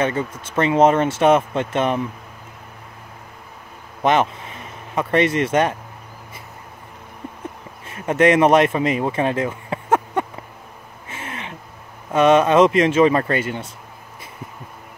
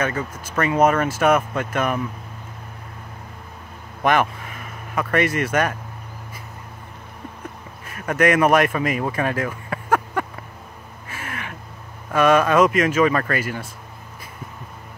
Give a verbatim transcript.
Gotta go get spring water and stuff, but um, wow, how crazy is that? A day in the life of me, what can I do? uh, I hope you enjoyed my craziness.